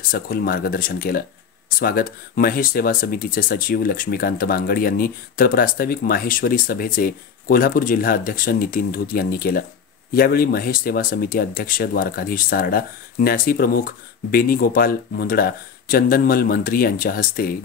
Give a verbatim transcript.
सखोल मार्गदर्शन केलं। स्वागत महेश सेवा समितीचे सचिव लक्ष्मीकांत बांगड यांनी तर प्रास्ताविक माहेश्वरी सभेचे कोल्हापूर जिल्हा अध्यक्ष नितीन धूत यांनी केलं। यावेळी महेश सेवा समिती अध्यक्ष द्वारकाधीश सारडा, न्यासी प्रमुख बेनी गोपाल मुंदडा, चंदनमल मंत्री यांच्या हस्ते